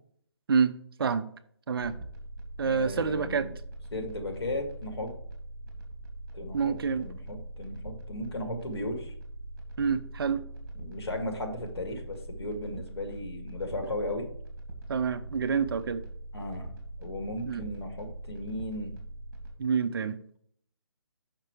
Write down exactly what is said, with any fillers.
امم فاهمك تمام. آه سرد آه باكات. سيرد باكات نحط نحط ممكن يبقى. نحط نحط ممكن احط بيول. امم حلو. مش اجمد حد في التاريخ، بس بيول بالنسبه لي مدافع قوي قوي. تمام جرينتا وكده. اه، وممكن امم نحط مين؟ مين تاني؟